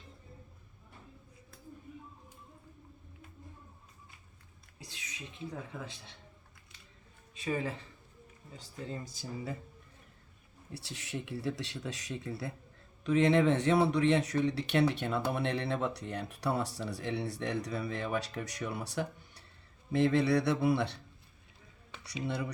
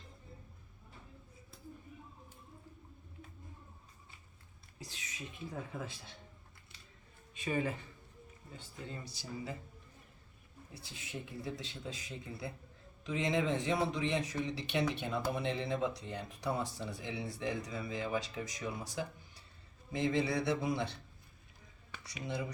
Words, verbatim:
İç şu şekilde arkadaşlar. Şöyle göstereyim içinde. İçi şu şekilde, dışı da şu şekilde. Duriyen'e benziyor ama Duriyen şöyle diken diken adamın eline batıyor yani, tutamazsınız elinizde eldiven veya başka bir şey olmasa. Meyveleri de bunlar. Şunları bu